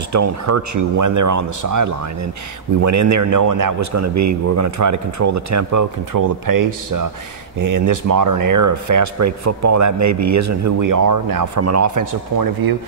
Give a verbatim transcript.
don't hurt you when they're on the sideline. And we went in there knowing that was going to be, we're going to try to control the tempo, control the pace. Uh, in this modern era of fast break football, that maybe isn't who we are. Now, from an offensive point of view,